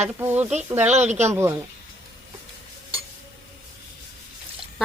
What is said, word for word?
അത് പൂട്ടി വെള്ളം ഒഴിക്കാൻ പോവാണ്.